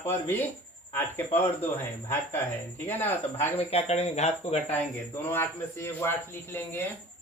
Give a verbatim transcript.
पर भी आठ के पावर दो है, भाग का है, ठीक है ना। तो भाग में क्या करेंगे, घात को घटाएंगे, दोनों आठ में से एगो आठ लिख लेंगे